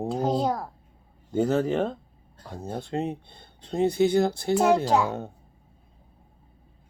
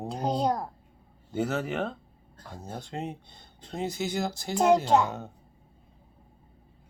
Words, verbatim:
저요. 네 살이야? 아니야, 소윤이, 소윤이 세 살, 세 살이야.